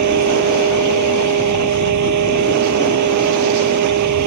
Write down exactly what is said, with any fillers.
(no speech)